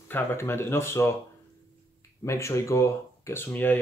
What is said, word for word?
Can't recommend it enough, so make sure you go get some Yayo.